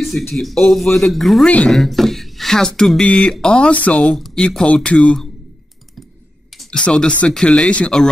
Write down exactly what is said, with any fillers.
electricity over the green has to be also equal to, so the circulation around